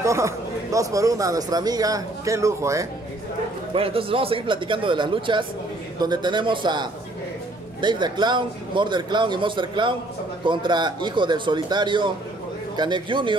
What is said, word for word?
Dos por una, nuestra amiga. Qué lujo, ¿eh? Bueno, entonces vamos a seguir platicando de las luchas, donde tenemos a Dave the Clown, Murder Clown y Monster Clown contra Hijo del Solitario, Canek junior